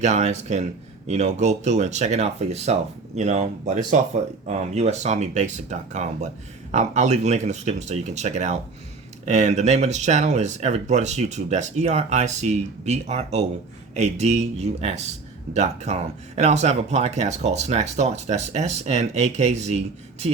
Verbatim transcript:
guys can, you know, go through and check it out for yourself, you know. But it's off of um, U S Army Basic dot com. But I'll, I'll leave the link in the description so you can check it out. And the name of this channel is Eric Broadus YouTube. That's E R I C B R O A D U S dot com. And I also have a podcast called Snakz Thoughts. That's S N A K Z T